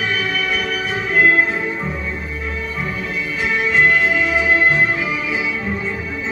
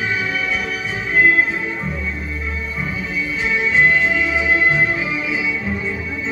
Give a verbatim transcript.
(no speech)